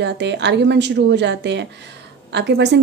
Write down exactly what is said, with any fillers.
जाते हैं, आर्ग्यूमेंट शुरू हो जाते हैं, आपके पर्सन